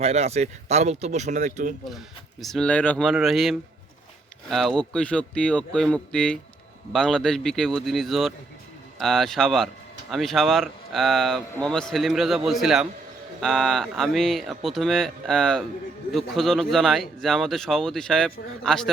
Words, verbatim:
ভাইরা আছে তার বক্তব্য শুনেন একটু। বিসমিল্লাহির রহমানির রহিম। ঐক্যই শক্তি ঐক্যই মুক্তি বাংলাদেশ বিকে প্রতিনিধি জোট সাভার। আমি সাভার মোহাম্মদ সেলিম রেজা বলছিলাম। আমি প্রথমে দুঃখজনক জানাই যে আমাদের সভাপতি সাহেব আসতে